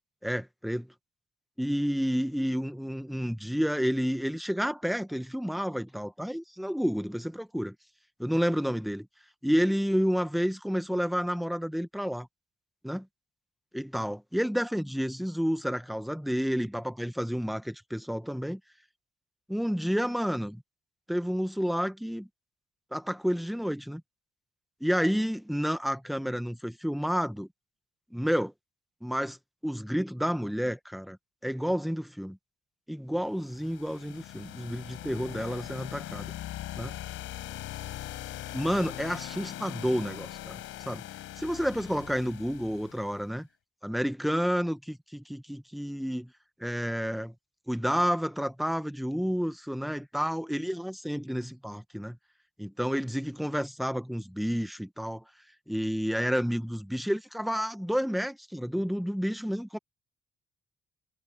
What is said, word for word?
É, preto. E, e um, um- um dia ele, ele chegava perto, ele filmava e tal, tá? Isso no Google, depois você procura. Eu não lembro o nome dele. E ele, uma vez, começou a levar a namorada dele pra lá, né? E tal. E ele defendia esses usos, era a causa dele, papapá, ele fazia um marketing pessoal também. Um dia, mano, teve um urso lá que atacou eles de noite, né? E aí na- a câmera não foi filmado, meu, mas os gritos da mulher, cara, é igualzinho do filme. Igualzinho, igualzinho do filme. Os gritos de terror dela ela sendo atacada, né? Mano, é assustador o negócio, cara, sabe? Se você depois colocar aí no Google outra hora, né? Americano que, que, que, que, que, é, cuidava, tratava de urso, né, e tal, ele ia lá sempre nesse parque, né? Então ele dizia que conversava com os bichos e tal, e aí era amigo dos bichos, e ele ficava a dois metros, cara, do, do, do bicho mesmo.